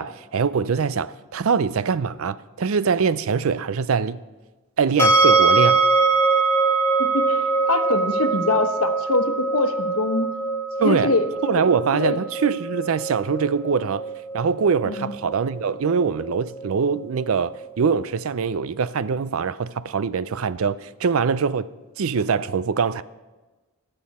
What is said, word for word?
哎，我就在想，他到底在干嘛？他是在练潜水，还是在练哎练肺活量？他可能是比较享受这个过程中，其实这对，里后来我发现他确实是在享受这个过程，然后过一会儿他嗯跑到那个，因为我们楼楼那个游泳池下面有一个汗蒸房，然后他跑里边去汗蒸，蒸完了之后继续再重复刚才。